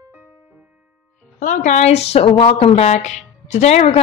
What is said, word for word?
Hello guys, welcome back. Today we're going